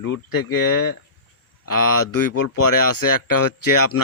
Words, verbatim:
root থেকে দুই pole পরে আছে একটা হচ্ছে আপনার